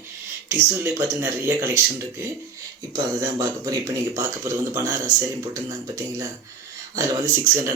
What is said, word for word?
டிஷ்யூலே பார்த்து நிறைய கலெக்ஷன் இருக்குது. இப்போ அதுதான் பார்க்க போகிறேன். இப்போ நீங்கள் பார்க்க போகிறது வந்து பனாரஸ் சேரீ போட்டிருந்தாங்க பார்த்தீங்களா, அதில் வந்து சிக்ஸ் ஹண்ட்ரட்